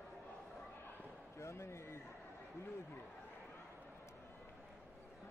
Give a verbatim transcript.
Germany is blue here.